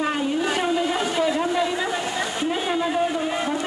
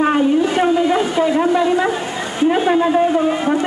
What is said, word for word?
優勝を目指して頑張ります。皆様どうぞご